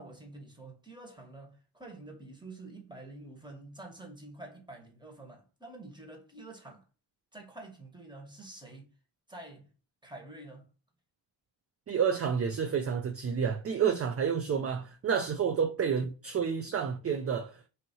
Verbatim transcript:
我先跟你说，第二场呢，快艇的比数是一百零五分，战胜金块一百零二分嘛。那么你觉得第二场在快艇队呢是谁在凯瑞呢？第二场也是非常的激烈啊！第二场还用说吗？那时候都被人吹上天的